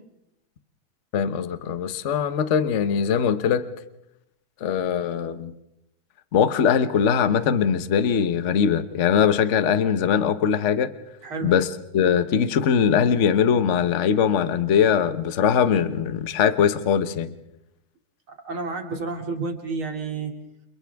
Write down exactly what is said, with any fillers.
فاهم قصدك اه، بس هو عامة يعني زي ما قلت لك، آه، مواقف الاهلي كلها عامه بالنسبه لي غريبه. يعني انا بشجع الاهلي من زمان او كل حاجه، حلو. بس آه، تيجي تشوف اللي الاهلي بيعمله مع اللعيبه ومع الانديه بصراحه م- مش حاجه كويسه خالص يعني. انا معاك بصراحه في البوينت دي يعني.